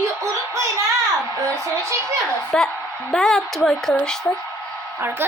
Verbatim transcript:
Unutmayın ha. Öylesine çekmiyoruz. Ben, ben attım arkadaşlar. Arkadaşlar.